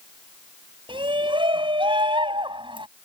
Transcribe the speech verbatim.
(no speech)